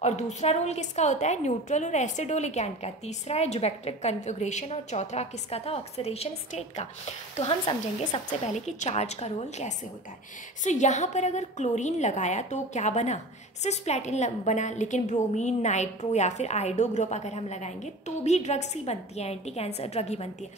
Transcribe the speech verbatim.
और दूसरा रोल किसका होता है, न्यूट्रल और एसिड लिगैंड का। तीसरा है ज्योमेट्रिक कन्फिग्रेशन और चौथा किसका था, ऑक्सीडेशन स्टेट का। तो हम समझेंगे सबसे पहले कि चार्ज का रोल कैसे होता है। सो so, यहाँ पर अगर क्लोरीन लगाया तो क्या बना, सिस्प्लैटिन बना, लेकिन ब्रोमीन, नाइट्रो या फिर आइडो ग्रुप अगर हम लगाएंगे तो भी ड्रग्स ही बनती है, एंटी कैंसर ड्रग ही बनती है।